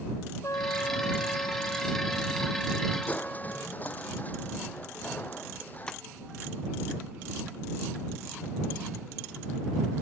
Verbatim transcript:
(no speech)